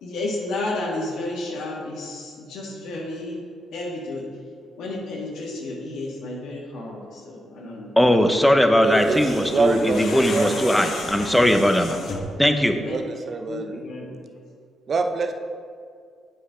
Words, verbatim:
Yes, loud and it's very sharp. It's just very heavy to when it penetrates to your ear. It's like very hard. So I don't know. Oh, sorry about that. I think it was too, the volume was too high. I'm sorry about that. Thank you. Thank, thank you very much. God bless.